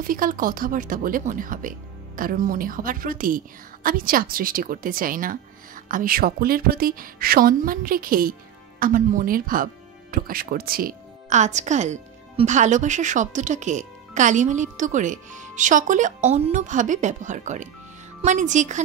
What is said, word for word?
Physical কথাবার্তা বলে মনে হবে, কারণ মনে হবার প্রতি আমি চাপ সৃষ্টি করতে চাই না। আমি সকলের প্রতি সম্মান রেখেই আমার মনের ভাব প্রকাশ করছি। আজকাল ভালোবাসা শব্দটাকে কালিমালিপ্ত করে সকলে অন্যভাবে ব্যবহার করে, মানে যেখানে